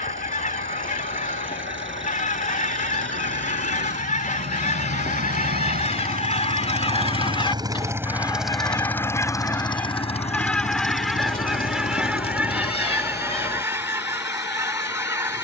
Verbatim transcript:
(no speech)